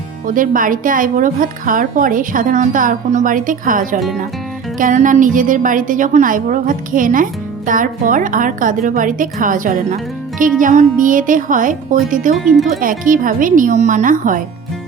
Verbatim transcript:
ওদের বাড়িতে আইবুড়ো ভাত খাওয়ার পরে সাধারণত আর কোনো বাড়িতে খাওয়া চলে না, কেননা নিজেদের বাড়িতে যখন আইবুড়ো ভাত খেয়ে নেয় তারপর আর কাদেরও বাড়িতে খাওয়া চলে না। ঠিক যেমন বিয়েতে হয়, পৈতেতেও কিন্তু একইভাবে নিয়ম মানা হয়।